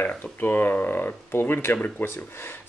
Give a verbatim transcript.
тобто половинки абрикосів.